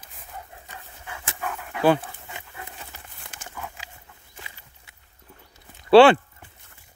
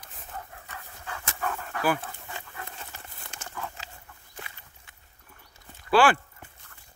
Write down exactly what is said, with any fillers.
Con. Con.